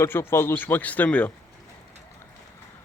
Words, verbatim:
Çok fazla uçmak istemiyor.